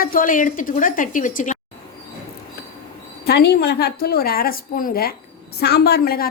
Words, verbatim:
தோலை எடுத்துகிட்டு கூட தட்டி வச்சுக்கலாம். தனி மிளகாத்தூள் ஒரு அரை ஸ்பூனுங்க. சாம்பார் மிளகாய்